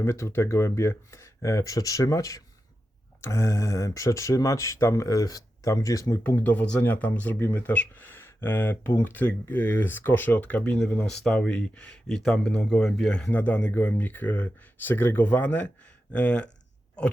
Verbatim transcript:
My tu te gołębie przetrzymać, przetrzymać. Tam, tam gdzie jest mój punkt dowodzenia, tam zrobimy też punkt z koszy od kabiny, będą stały i, i tam będą gołębie na dany gołębnik segregowane.